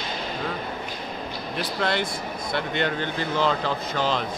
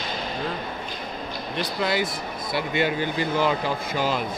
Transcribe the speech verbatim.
Huh? This price, sir, there will be lot of shawls.